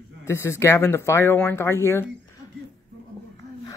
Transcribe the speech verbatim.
This is Gavin, the fire alarm guy here.